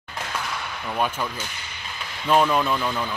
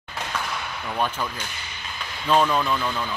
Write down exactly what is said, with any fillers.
Oh, watch out here. No, no, no, no, no, no.